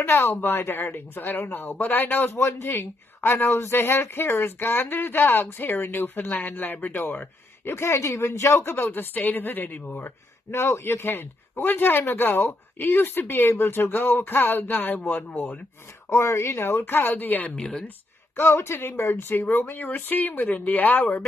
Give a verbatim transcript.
I don't know, my darlings, I don't know. But I knows one thing. I knows the healthcare has gone to the dogs here in Newfoundland, Labrador. You can't even joke about the state of it anymore. No, you can't. One time ago, you used to be able to go call nine one one, or, you know, call the ambulance, go to the emergency room, and you were seen within the hour.